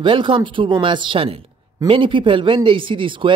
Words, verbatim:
Welcome to TurboMaths channel. Many people when they see this question